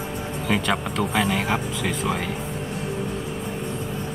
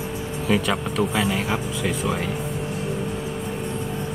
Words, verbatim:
มือจับประตูภายในครับสวยๆ